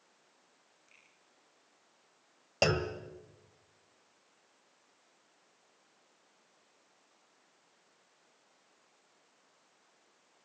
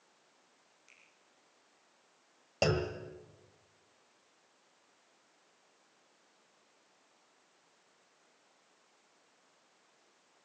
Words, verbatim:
(no speech)